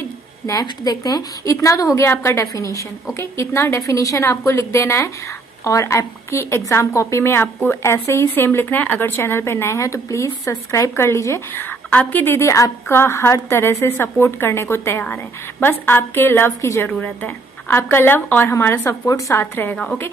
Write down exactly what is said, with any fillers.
Next देखते हैं, इतना तो हो गया आपका डेफिनेशन। ओके, इतना डेफिनेशन आपको लिख देना है और आपकी एग्जाम कॉपी में आपको ऐसे ही सेम लिखना है। अगर चैनल पे नए हैं तो प्लीज सब्सक्राइब कर लीजिए। आपकी दीदी आपका हर तरह से सपोर्ट करने को तैयार है, बस आपके लव की जरूरत है। आपका लव और हमारा सपोर्ट साथ रहेगा। ओके।